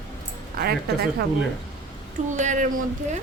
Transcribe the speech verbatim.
আর একটা দেখাবো টুলের মধ্যে